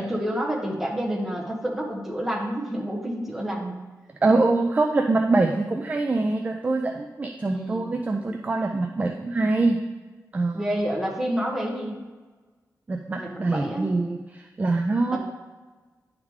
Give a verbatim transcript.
Chủ yếu nói về tình cảm gia đình, ờ, thật sự nó cũng chữa lành, kiểu bộ phim chữa lành. Ừ, ừ, không, Lật Mặt bảy thì cũng hay nè. Đợt tôi dẫn mẹ chồng tôi với Ừm. chồng tôi đi coi Lật Mặt bảy cũng hay. Ờ, Ghê vậy, là phim nói về cái gì? Lật Mặt Lật Mặt bảy bảy á. thì là nó Ờ.